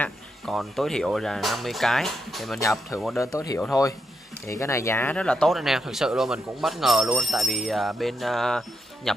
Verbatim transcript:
Còn tối thiểu là năm mươi cái thì mình nhập thử một đơn tối thiểu thôi. Thì cái này giá rất là tốt anh em, thực sự luôn mình cũng bất ngờ luôn, tại vì uh, bên uh, nhập